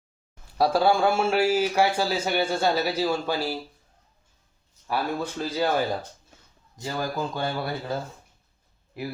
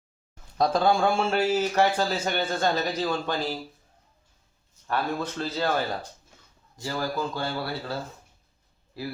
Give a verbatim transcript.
आता राम राम मंडळी, काय चाललंय सगळ्याचं? झालं का जेवण पाणी? आम्ही बसलोय जेवायला. जेवाय कोण कोण आहे बघा इकडं.